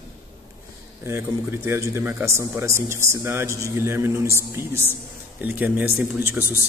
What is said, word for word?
É, como critério de demarcação para a cientificidade de Guilherme Nunes Pires, ele que é mestre em política social.